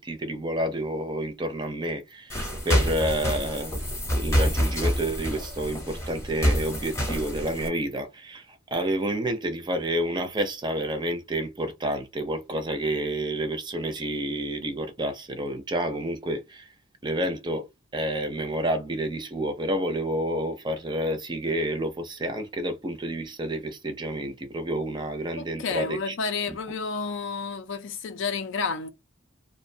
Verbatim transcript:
tribolato intorno a me per eh, il raggiungimento di questo importante obiettivo della mia vita, avevo in mente di fare una festa veramente importante, qualcosa che le persone si ricordassero. Già comunque l'evento è memorabile di suo, però volevo far sì che lo fosse anche dal punto di vista dei festeggiamenti, proprio una grande Ok, entrata e vuoi fare uscita. proprio, vuoi festeggiare in grande?